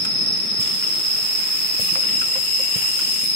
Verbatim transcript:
(no speech)